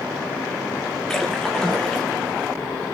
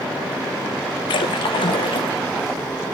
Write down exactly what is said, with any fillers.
(no speech)